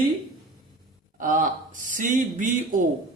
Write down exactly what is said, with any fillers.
সিবিও